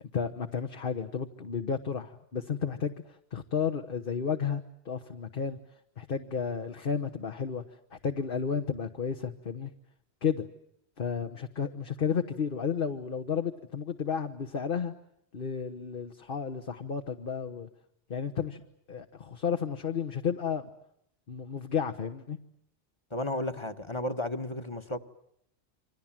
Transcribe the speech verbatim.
انت ما بتعملش حاجه، انت دوبك بتبيع طرح، بس انت محتاج تختار زي واجهه تقف في المكان، محتاج آه، الخامه تبقى حلوه، محتاج الالوان تبقى كويسه، فاهمني كده. فمش هتك... مش هتكلفك كتير، وبعدين لو لو ضربت انت ممكن تبيعها بسعرها ل- لصحا- لصاحباتك بقى و... يعني انت مش خساره في المشروع دي مش هتبقى م- مفجعه، فاهمني. طب انا هقول لك حاجه، انا برضه عاجبني فكره المشروع